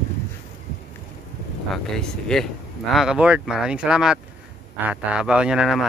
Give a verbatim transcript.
Okay, sige. Mga kaboard, maraming salamat. At abangan nyo na naman